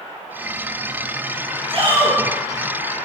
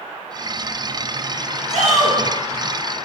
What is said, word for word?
(no speech)